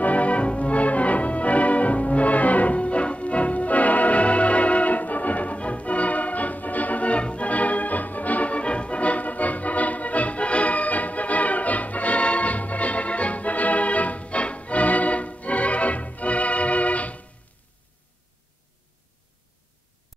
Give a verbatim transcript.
(no speech)